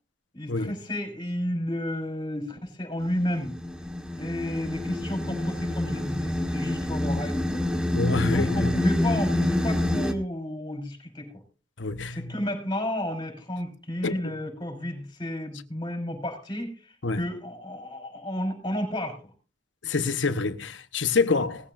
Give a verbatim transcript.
Il est Oui. stressé et il euh, est stressé en lui-même. Et les questions qu'on posait comme ça, c'était juste pour avoir un avis. Donc on Ouais. pouvait pas, on pouvait pas trop en discuter, quoi. Oui. C'est que maintenant, on est tranquille, le Covid, c'est moyennement parti, Ouais. que on, on- on en parle, quoi. C'est c'est- c'est vrai. Tu sais quoi?